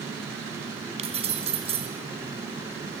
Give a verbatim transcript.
(no speech)